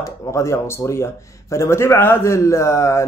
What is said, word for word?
وقضية عنصرية. فلما تبع هذا